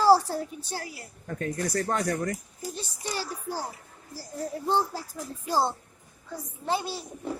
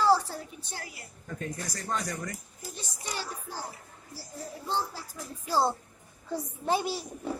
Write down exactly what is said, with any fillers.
So I can show you. Okay, you're going to say bye to everybody? You just do the floor. It, it rolls better on the floor. Because maybe